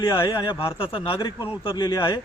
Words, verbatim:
आहे आणि भारताचा नागरिक पण उतरलेले आहे।